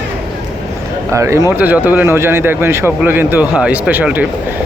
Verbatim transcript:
আর এই মুহূর্তে যতগুলো নৌজানি দেখবেন সবগুলো কিন্তু স্পেশাল ট্রিপ,